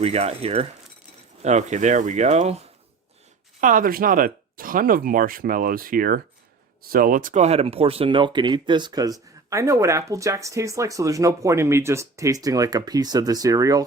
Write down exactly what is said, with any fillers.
we got here. Okay, there we go. Ah, uh, there's not a ton of marshmallows here. So let's go ahead and pour some milk and eat this, because I know what Apple Jacks taste like, so there's no point in me just tasting like a piece of the cereal,